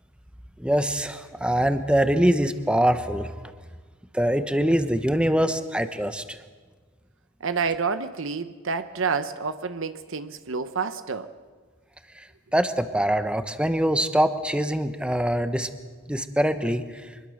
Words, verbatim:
Yes, and the release is powerful. The, it releases the universe I trust. And ironically, that trust often makes things flow faster. That's the paradox. When you stop chasing uh, dis- desperately,